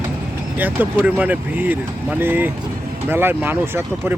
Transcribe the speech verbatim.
এত পরিমাণে ভিড়, মানে মেলায় মানুষ এত পরিমাণ